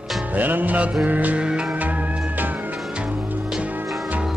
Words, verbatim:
then another.